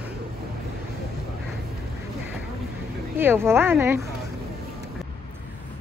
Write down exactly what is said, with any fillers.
E eu vou lá, né?